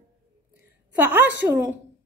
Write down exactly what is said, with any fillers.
فعاشروا